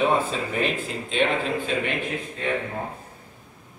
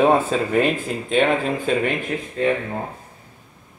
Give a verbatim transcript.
São as serventes internas e um servente externo. Ó.